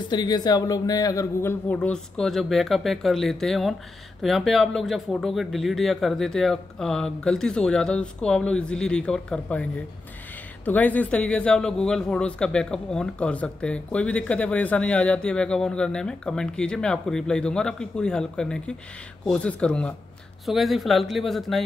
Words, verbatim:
इस तरीके से आप लोग ने अगर गूगल फोटोज़ को जब बैकअप है कर लेते हैं ऑन, तो यहाँ पे आप लोग जब फ़ोटो को डिलीट या कर देते हैं या गलती से हो जाता है तो उसको आप लोग इजीली रिकवर कर पाएंगे। तो गाइस इस तरीके से आप लोग गूगल फोटोज़ का बैकअप ऑन कर सकते हैं। कोई भी दिक्कत है परेशानी आ जाती है बैकअप ऑन करने में, कमेंट कीजिए, मैं आपको रिप्लाई दूंगा और आपकी पूरी हेल्प करने की कोशिश करूँगा। सो गाइस फिलहाल के लिए बस इतना ही।